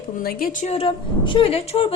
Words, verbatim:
yapımına geçiyorum. Şöyle çorba